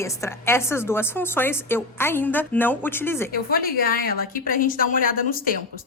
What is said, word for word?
extra. Essas duas funções eu ainda não utilizei. Eu vou ligar ela aqui pra gente dar uma olhada nos tempos.